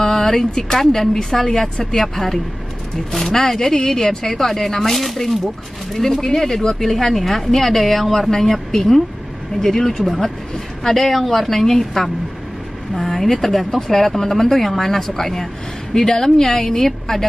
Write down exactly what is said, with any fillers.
rincikan dan bisa lihat setiap hari gitu. Nah, jadi di M C I itu ada yang namanya Dreambook. Dreambook ini ada dua pilihan ya. Ini ada yang warnanya pink, jadi lucu banget. Ada yang warnanya hitam. Nah, ini tergantung selera teman-teman tuh yang mana sukanya. Di dalamnya ini ada